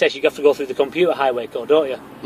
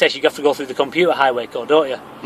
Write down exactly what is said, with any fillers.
guess you have to go through the computer highway code, don't you?